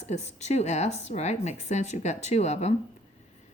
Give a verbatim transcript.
is two S, right? Makes sense, you've got two of them.